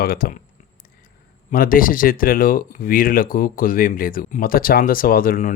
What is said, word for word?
స్వాగతం. మన దేశ చరిత్రలో వీరులకు కొదువేం లేదు. మత ఛాందసవాదుల నుండి